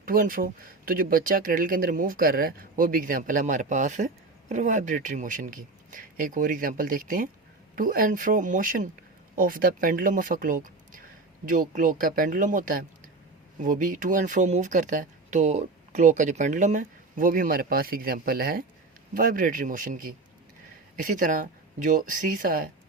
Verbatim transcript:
To and fro. तो जो बच्चा क्रेडल के अंदर मूव कर रहा है वो भी एग्जांपल है हमारे पास वाइब्रेटरी मोशन की। एक और एग्जांपल देखते हैं, to and fro motion of the pendulum of a clock. जो क्लॉक का पेंडुलम होता है वो भी टू एंड फ्रो मूव करता है, तो क्लॉक का जो पेंडुलम है वो भी हमारे पास एग्जांपल है वाइब्रेटरी मोशन की। इसी तरह जो सीसा है